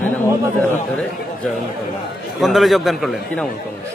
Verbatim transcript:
হাত ধরে জয়েন করলাম। কোন দলে যোগদান করলেন? তৃণমূল কংগ্রেস।